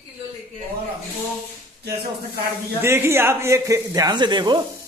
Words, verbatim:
Kilo लेके और हमको कैसे उसने काट दिया। देखिए आप एक ध्यान से देखो,